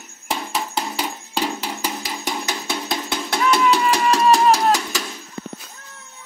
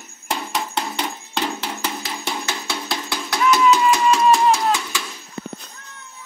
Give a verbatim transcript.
(no speech)